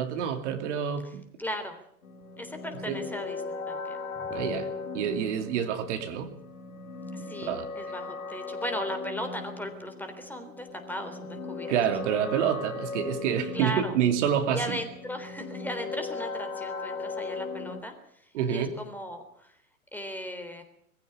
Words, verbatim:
No, pero, pero... Claro, ese pertenece sí. a Disney también. Ah, ya, y, y, es, y es bajo techo, ¿no? Sí, ah. es bajo techo. Bueno, la pelota, ¿no? Pero los parques son destapados, son descubiertos. Claro, pero la pelota, es que, es que claro. me insolo fácil. Y adentro, y adentro es una atracción, tú entras allá a la pelota uh-huh. y es como... Eh,